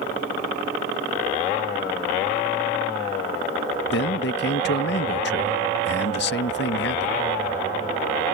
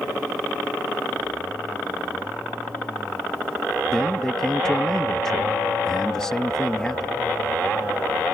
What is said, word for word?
Then they came to a mango tree, and the same thing happened.